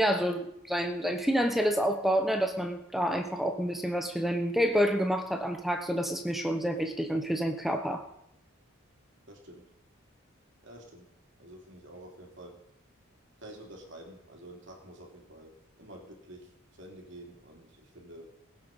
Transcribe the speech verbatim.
ja, so sein, sein finanzielles aufbaut, ne, dass man da einfach auch ein bisschen was für seinen Geldbeutel gemacht hat am Tag, so das ist mir schon sehr wichtig und für seinen Körper. Das stimmt. Ja, das stimmt. Also finde ich auch auf jeden Fall, kann ich so unterschreiben. Also ein Tag muss auf jeden Fall immer glücklich zu Ende gehen und ich finde,